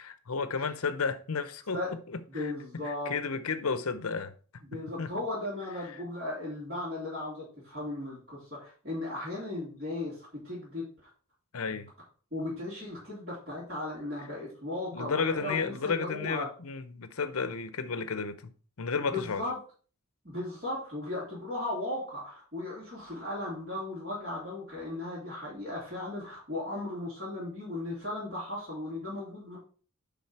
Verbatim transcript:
هو كمان صدق نفسه. صد- بالظبط. كذب الكذبة وصدقها. بالظبط، هو ده معنى الجملة، المعنى اللي أنا عاوزك تفهمه من القصة، إن أحيانا الناس بتكذب اي. وبتعيش الكذبة بتاعتها على إنها بقت واقع لدرجة ان وحقيقة هي لدرجة ان هي وبيصدقوها. بت- مم، بتصدق الكذبة اللي كذبتها من غير ما تشعر. بالظبط. بالظبط، وبيعتبروها واقع ويعيشوا في الألم ده والوجع ده وكأنها دي حقيقة فعلا وأمر مسلم بيه، وإن فعلا ده حصل وإن ده موجود.